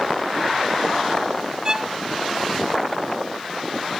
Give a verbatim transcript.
(no speech)